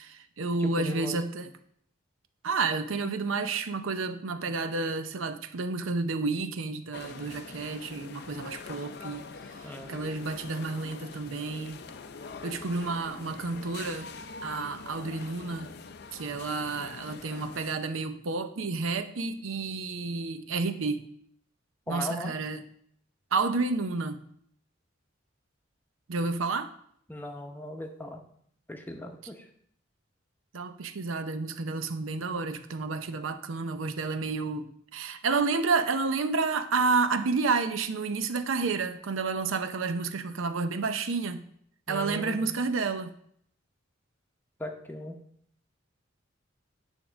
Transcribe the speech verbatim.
Eu, Tipo às de vezes, música. até. Ah, eu tenho ouvido mais uma coisa, uma pegada, sei lá, tipo das músicas do The Weeknd, da, do Jaquette, uma coisa mais pop, aquelas batidas mais lentas também. Eu descobri uma, uma cantora, a Audrey Luna, que ela, ela tem uma pegada meio pop, rap e R B. Como é Nossa, o nome? cara, Audrey Luna. Já ouviu falar? Não, não ouvi falar. Pesquisando, poxa. Dá uma pesquisada, as músicas dela são bem da hora, tipo, tem uma batida bacana, a voz dela é meio. Ela lembra, ela lembra a, a Billie Eilish no início da carreira, quando ela lançava aquelas músicas com aquela voz bem baixinha. Ela lembra as Hum, músicas dela. tá aqui.